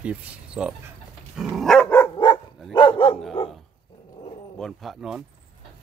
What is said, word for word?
gift shop อันนี้ก็เป็นบอนพระนอน